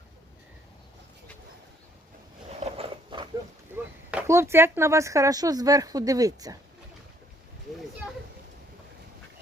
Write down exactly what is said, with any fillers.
Хлопці, як на вас хорошо зверху дивиться.